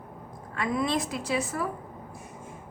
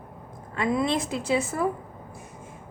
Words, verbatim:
అన్ని స్టిచెస్